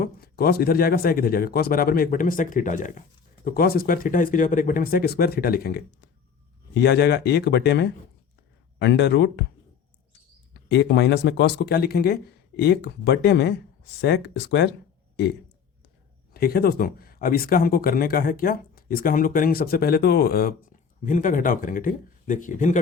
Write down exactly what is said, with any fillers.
Cos इधर जाएगा, सेक इधर जाएगा, कॉस बराबर में एक बटे में सेक थीटा आ जाएगा। तो कॉस स्क्वायर थीटा इसकी जगह पर एक बटे में सेक स्क्वायर थीटा लिखेंगे। ये आ जाएगा एक बटे में अंडर रूट एक माइनस में कॉस को क्या लिखेंगे, एक बटे में सेक स्क्वायर ए। ठीक है दोस्तों, अब इसका हमको करने का है क्या, इसका हम लोग करेंगे सबसे पहले तो भिन्न का घटाव करेंगे। ठीक है, देखिए भिन्न का